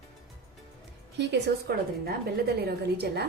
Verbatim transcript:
ಹೀಗೆ ಸೋಸ್ಕೊಳ್ಳೋದ್ರಿಂದ ಬೆಲ್ಲದಲ್ಲಿರೋ ಗಲೀಜೆಲ್ಲ